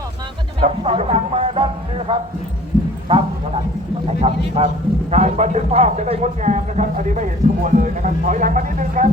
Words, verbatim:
กับต่อยหลังมาด้านนี้นะครับครับนะครับครับการบันทึกภาพจะได้งดงามนะครับอันนี้ไม่เห็นขบวนเลยนะครับถอยหลังมานิดนึงครับ